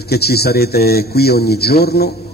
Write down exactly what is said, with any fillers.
che ci sarete qui ogni giorno